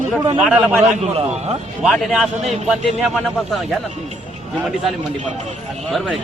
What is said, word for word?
वाटेने असं नाही पण ते नियमानं घ्या ना तुम्ही मंडी चालेल मंडी बरोबर आहे.